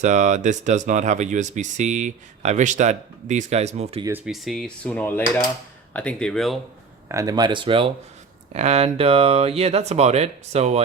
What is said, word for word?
Uh, this does not have a U S B C. I wish that these guys move to U S B C sooner or later. I think they will, and they might as well. And uh, yeah, that's about it. So uh,